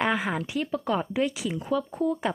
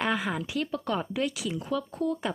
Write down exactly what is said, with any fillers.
อาหารที่ประกอบด้วยขิงควบคู่กับ